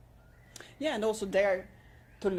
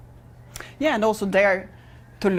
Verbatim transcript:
Yeah, and also there to